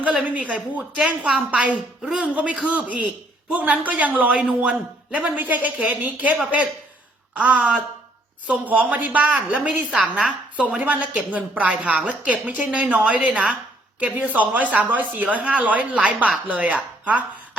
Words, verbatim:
ก็เลยไม่มีใครพูดแจ้งความไปเรื่องก็ไม่คืบอีกพวกนั้นก็ยังลอยนวลและมันไม่ใช่แค่เคสนี้เคสประเภทอ่าส่งของมาที่บ้านแล้วไม่ได้สั่งนะส่งมาที่บ้านแล้วเก็บเงินปลายทางแล้วเก็บไม่ใช่น้อยๆด้วยนะเก็บทีละสองร้อยสามร้อยสี่ร้อยห้าร้อยหลายบาทเลยอ่ะฮะ